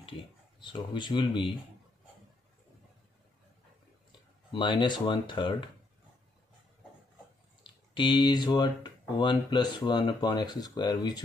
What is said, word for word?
So which will be minus one third. T is what? one plus one upon x square, which